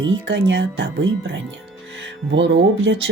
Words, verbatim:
кликання та вибрання, бо роблячи